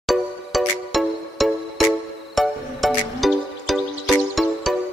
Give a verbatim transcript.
(no speech)